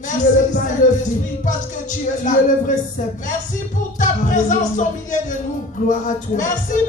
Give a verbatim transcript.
Merci Saint-Esprit parce que tu es là. Tu es le vrai Merci pour ta présence au milieu de nous. Gloire à toi. Merci